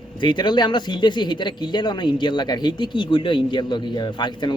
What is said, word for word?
যেইটারে আমরা সিলতেছি সেইটারে কিনলে না ইন্ডিয়ার লাগার সেইতে কি করলো ইন্ডিয়ার লগে পাকিস্তানের